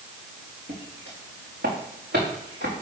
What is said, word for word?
(no speech)